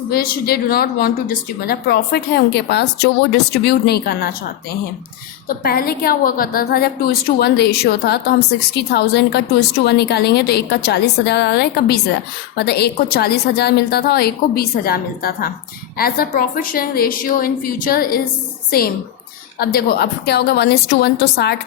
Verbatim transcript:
Which they do not want to distribute, मतलब profit है उनके पास जो वो डिस्ट्रीब्यूट नहीं करना चाहते हैं। तो पहले क्या हुआ करता था, जब टू इस टू वन रेशियो था तो हम सिक्सटी थाउजेंड का टू इस टू वन निकालेंगे तो एक का चालीस हज़ार आ रहा है, एक का बीस हज़ार, मतलब एक को चालीस हज़ार मिलता था और एक को बीस हज़ार मिलता था। As a profit sharing ratio in future is same. अब देखो अब क्या होगा, वन इस टू वन तो साठ